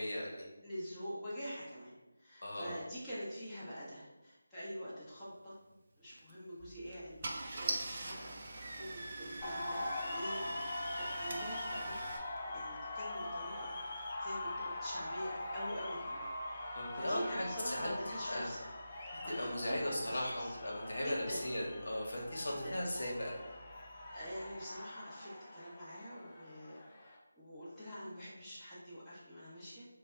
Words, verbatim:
للذوق وجاحة كمان، آه. فدي كانت فيها بقى ده، في أي وقت اتخبّط مش مهم جوزي قاعد ما فيش أمِّك بتقول لي هنا قُلت إيه، فاتكلّمت بطريقة يعني بتتكلّم بطريقة زي ما أنت قُلت شعبية أوي، أوي كمان، طب فدي آه، أنا حاجة بصراحة ما ساعات ادّيتهاش بتبقى فرصة. بتبقى آه، مزعجة فوق الصراحة الخصوص، وبتبقى مُتعبة جدًا، نفسيًا آه، فأنتِ صدّيتيها جدًا. إزاي بقى؟ آآ بصراحة قفّلت الكلام معاها و وقُلت لها: "أنا ما باحبش حد يوقّفني وأنا ماشية."